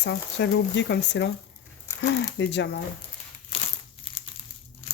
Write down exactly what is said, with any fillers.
J'avais oublié comme c'est long. Les diamants.